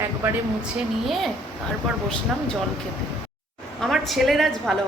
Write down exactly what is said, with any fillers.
একবারে মুছে নিয়ে তারপর বসলাম জল খেতে। আমার ছেলের আজ ভালো